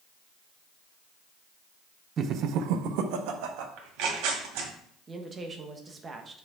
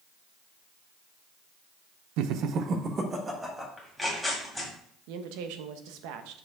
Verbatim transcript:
The invitation was dispatched.